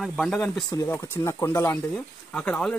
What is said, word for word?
నాకు బండ కనిపిస్తుంది కదా, ఒక చిన్న కొండ లాంటిది. అక్కడ ఆల్రెడీ